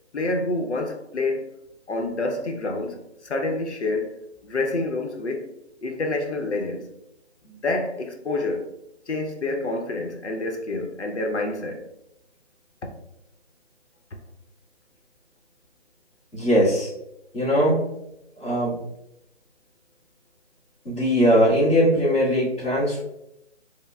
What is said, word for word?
Players who once played on dusty grounds suddenly shared dressing rooms with international legends. That exposure changed their confidence and their skill and their mindset. Yes, you know, uh, the uh, Indian Premier League trans-